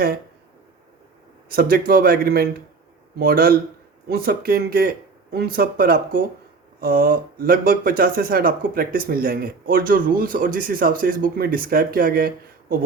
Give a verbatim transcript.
हैं subject verb agreement, model, उन सब के इनके उन सब पर आपको लगभग पचास से साठ आपको प्रैक्टिस मिल जाएंगे। और जो रूल्स और जिस हिसाब से इस बुक में डिस्क्राइब किया गया है वो